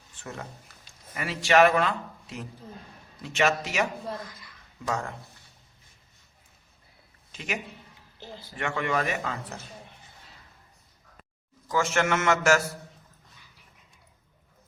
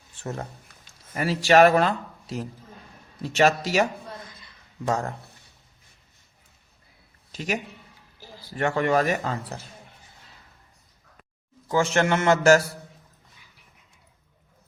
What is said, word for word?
सोलह, यानी चार गुणा तीन, चार तिया बारह। ठीक है, जो आपका जवाब है आंसर। क्वेश्चन नंबर दस,